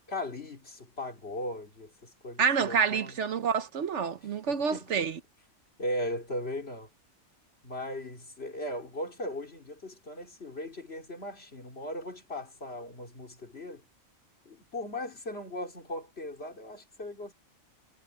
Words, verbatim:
calypso, pagode, essas coisas Ah, assim, não, eu acho uma... Calypso eu não gosto, não. Nunca gostei. É, eu também não. Mas, é, igual eu te falei, hoje em dia eu tô escutando esse Rage Against the Machine. Uma hora eu vou te passar umas músicas dele. Por mais que você não goste de um rock pesado, eu acho que você vai gostar.